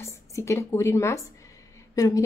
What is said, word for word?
Si quieres cubrir más, pero miren